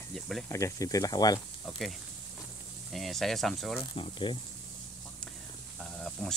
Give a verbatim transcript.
Ya, boleh. Oke, situlah awal. Oke. Eh, saya Samsul. Oke. Uh,